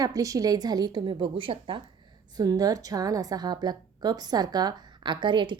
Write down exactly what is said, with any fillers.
आपली शिलाई झाली तुम्ही बघू शकता. सुंदर छान असा हा आपला कप सारखा आकार या ठिकाणी